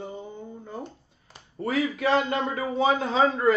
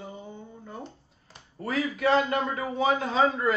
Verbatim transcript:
No, no. We've got number to one hundred.